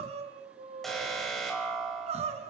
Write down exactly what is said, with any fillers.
(no speech)